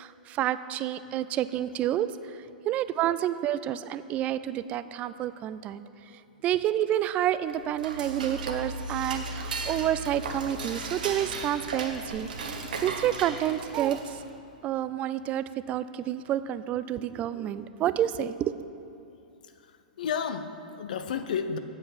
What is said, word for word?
fact che- uh, checking tools, you know, advancing filters and A I to detect harmful content. They can even hire independent regulators and oversight committees so there is transparency. This way, content gets uh, monitored without giving full control to the government. What do you say? Yeah, definitely.